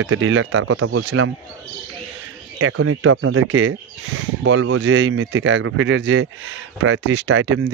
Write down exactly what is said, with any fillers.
Dealer তার কথা বলছিলাম। এখন একটু আপনাদেরকে বলবো যে এই মৃত্তিকা অ্যাগ্রোফিডের যে প্রায় ত্রিশটা আইটেম